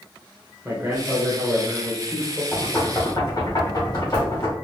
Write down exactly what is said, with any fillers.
My grandfather, however, was too focused